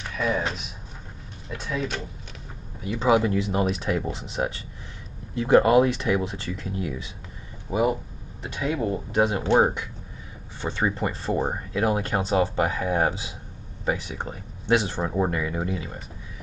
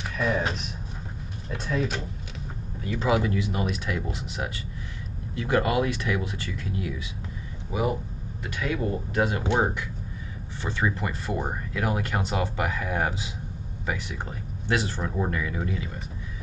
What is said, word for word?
has a table. You've probably been using all these tables and such. You've got all these tables that you can use. Well, the table doesn't work for three point four. It only counts off by halves, basically. This is for an ordinary annuity anyways.